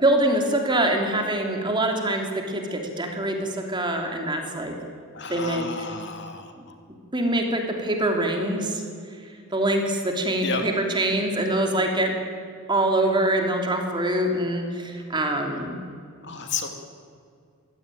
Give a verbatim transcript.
building the sukkah and having a lot of times the kids get to decorate the sukkah, and that's like they make we make like the paper rings, the links, the chain, the Yep. paper chains, and those like get all over, and they'll draw fruit and um Oh, that's so